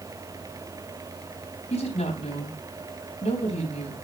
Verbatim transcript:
He did not know. Nobody knew.